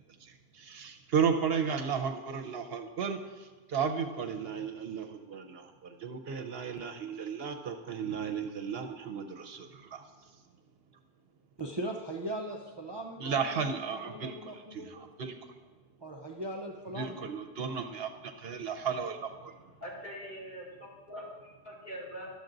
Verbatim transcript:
फिर वो पढ़ेगा अल्लाह अकबर अल्लाह अकबर, तो आप भी पढ़े अल्लाह अकबर अल्लाह अकबर। जब वो कहे ला इलाहा इल्लल्लाह तो आप कहें ला इलाहा इल्लल्लाह मुहम्मद रसूलुल्लाह। तो सिर्फ हय्या अल सलाम लाहल बिल्कुल जी हाँ बिल्कुल, और हय्या अल फलाह बिल्कुल दोनों में आपने कहे ला हौला वला कुव्वता। अच्छा ये